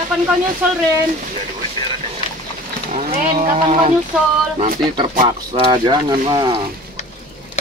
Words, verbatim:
Kapan kau nyusul, Ren? Ren, kapan kau nyusul? Nanti terpaksa, janganlah.